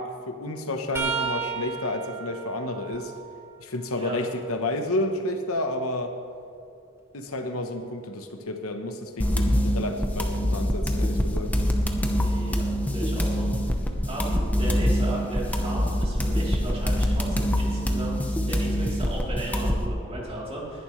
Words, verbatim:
für uns wahrscheinlich nochmal schlechter, als er vielleicht für andere ist. Ich finde es zwar ja. berechtigterweise schlechter, aber ist halt immer so ein Punkt, der diskutiert werden muss. Deswegen relativ weit oben ansetzen, ehrlich gesagt. Ja, sehe ich auch noch. Um, der nächste Abwehrkampf ist für mich wahrscheinlich trotzdem insgesamt der niedrigste, auch wenn er immer noch gute Momente hatte.